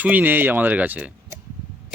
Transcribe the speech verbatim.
কিছুই নেই আমাদের কাছে।